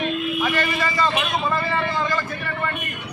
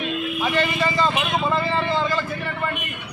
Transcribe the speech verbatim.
అదేవిధంగా బడుగు బలహీన వర్గాలకు చెందినటువంటి